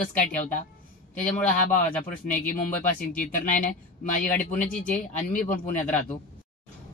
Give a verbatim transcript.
कसं काय ठेवता. त्याच्यामुळे हा भावाचा प्रश्न आहे की मुंबई पासिंगची. तर नाही नाही, माझी गाडी पुण्याचीच आहे आणि मी पण पुण्यात राहतो.